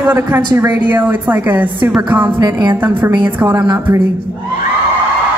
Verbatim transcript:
Go to country radio. It's like a super confident anthem for me. It's called I'm Not Pretty.